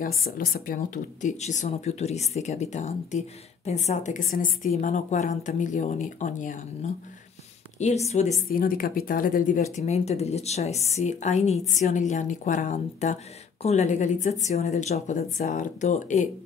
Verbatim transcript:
lo sappiamo tutti, ci sono più turisti che abitanti. Pensate che se ne stimano quaranta milioni ogni anno. Il suo destino di capitale del divertimento e degli eccessi ha inizio negli anni quaranta con la legalizzazione del gioco d'azzardo e